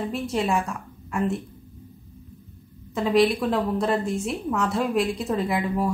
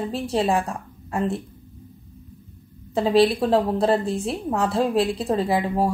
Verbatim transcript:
కనిపించేలాగా అంది. తన వేలికున్న ఉంగరం తీసి మాధవి వేలికి తొడిగాడు మోహన్.